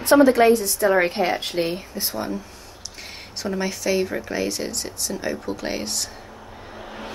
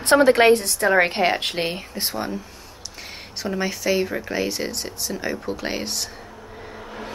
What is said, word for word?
Some of the glazes still are okay actually. This one, it's one of my favourite glazes. It's an opal glaze.